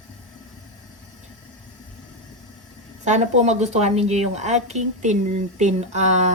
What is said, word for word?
Sana po magustuhan ninyo yung aking tin, tin, uh,